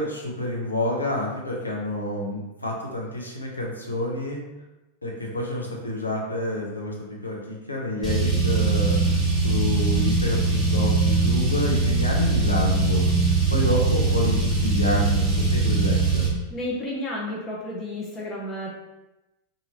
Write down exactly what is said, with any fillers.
super in voga anche perché hanno, mhmm, fatto tantissime canzoni, e che poi sono state usate, da questa piccola chicca, negli edit su Instagram, TikTok, YouTube, i primi anni di tanto, poi dopo un po' di tutti gli anni, non so se hai presente. Nei primi anni proprio di Instagram